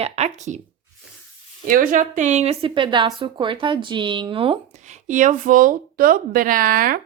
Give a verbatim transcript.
aqui. Eu já tenho esse pedaço cortadinho e eu vou dobrar